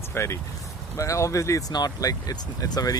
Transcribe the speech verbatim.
It's very, but obviously it's not like it's it's a very